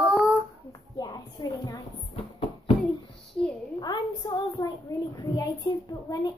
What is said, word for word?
Oh, yeah, it's really nice. Really cute. I'm sort of like really creative, but when it